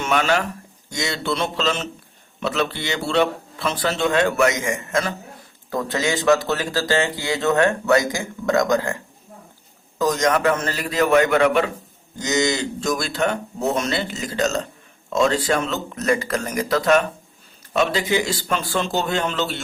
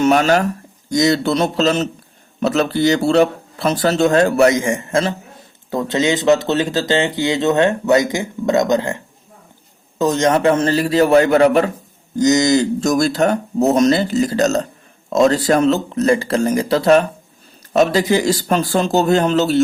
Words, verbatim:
माना ये दोनों फलन मतलब कि ये पूरा फंक्शन जो है y है है ना। तो चलिए इस बात को लिख देते हैं कि ये जो है y के बराबर है। तो यहाँ पे हमने लिख दिया y बराबर, ये जो भी था वो हमने लिख डाला और इसे हम लोग लेट कर लेंगे। तथा अब देखिए इस फंक्शन को भी हम लोग